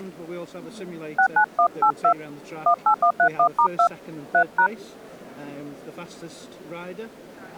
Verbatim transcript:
But we also have a simulator that will take you around the track. We have a first, second and third place. Um, the fastest rider